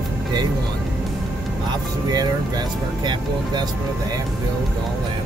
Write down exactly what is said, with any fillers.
day one. Obviously, we had our investment, our capital investment of the app build and all that.